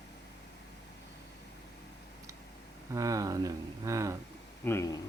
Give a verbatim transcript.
ห้าหนึ่งห้าหนึ่ง